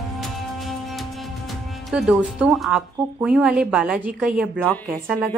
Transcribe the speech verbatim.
तो दोस्तों, आपको कुएं वाले बालाजी का यह ब्लॉग कैसा लगा